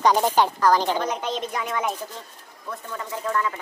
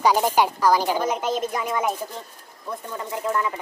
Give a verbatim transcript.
साले back side हवा नहीं कर लगता है ये भी जाने वाला है क्योंकि पोस्टमार्टम करके उड़ाना पड़ा।